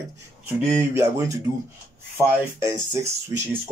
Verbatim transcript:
Today we are going to do five and six switches